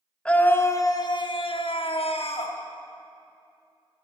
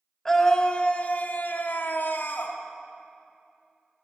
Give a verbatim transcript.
(no speech)